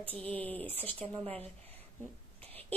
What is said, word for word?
ти същия номер.